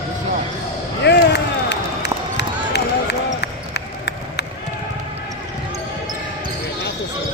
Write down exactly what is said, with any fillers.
Yeah!